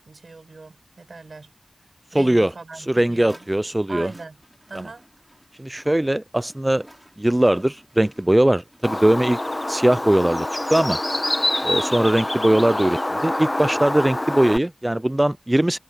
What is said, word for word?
şey oluyor. Ne derler? Soluyor. Su rengi atıyor, soluyor. Aynen. Tamam. Aha. Şimdi şöyle aslında yıllardır renkli boya var. Tabii dövme ilk siyah boyalarla çıktı ama e, sonra renkli boyalar da üretildi. İlk başlarda renkli boyayı yani bundan yirmi